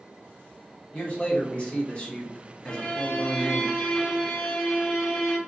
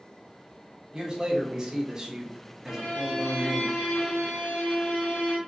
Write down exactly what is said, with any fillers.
Years later, we see this youth as a full-grown man.